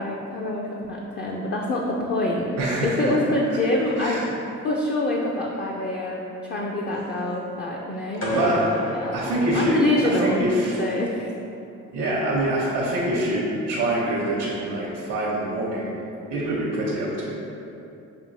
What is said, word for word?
like ten I wake up about ten, but that's not the point. If it was the gym, I'd for sure wake up at five A M, try and be that girl that, you know But yeah. I think if I'm you, I think delusional, if, so yeah, I mean, I, I think if you try and go to the gym like at five in the morning, it will be pretty empty.